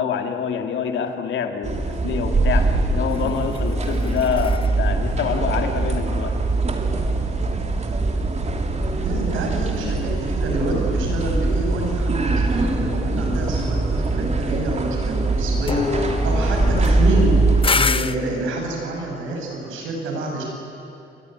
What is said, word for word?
او عليه اه يعني اه ده اخره لعب وتسليه وبتاع، ده موضوع ان هو يوصل للصفر ده ده لسه معلومه عارفها بينك دلوقتي. او حتى تامين لحدث معين هيحصل في الشركه بعد